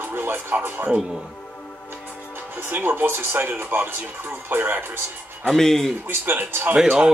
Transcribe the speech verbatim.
real-life counterpart. Hold on. The thing we're most excited about is the improved player accuracy. I mean, we spent a ton of time.